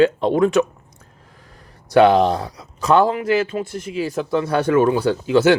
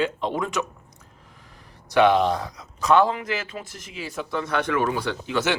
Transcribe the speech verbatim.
아, 오른쪽. 자, 가황제의 통치 시기에 있었던 사실을 옳은 것은 이것은